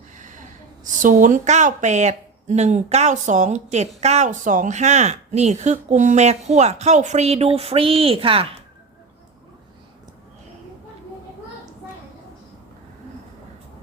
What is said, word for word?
ศูนย์เก้าแปดหนึ่งเก้าสองเจ็ดเก้าสองห้านี่คือกลุ่มแม่ครัวเข้าฟรีดูฟรีค่ะ